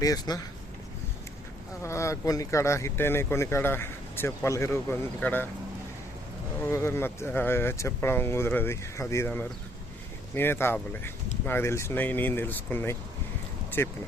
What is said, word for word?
వేసిన కొన్ని కాడ హిట్ అయినాయి, కొన్ని కాడ చెప్పలేరు, కొన్ని కాడ చెప్పడం కుదరదు అది ఇది అన్నారు. నేనైతే ఆపలే, నాకు తెలిసినవి నేను తెలుసుకున్నాయి చెప్పిన.